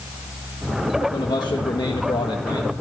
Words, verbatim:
One of us should remain brought ahead.